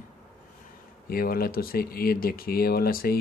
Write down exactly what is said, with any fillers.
ये वाला तो सही, ये देखिए ये वाला सही